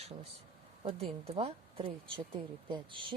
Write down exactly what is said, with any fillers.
Один, два, три, чотири, п'ять, шість.